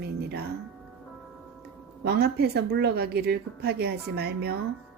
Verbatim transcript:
이니라. 왕 앞에서 물러가기를 급하게 하지 말며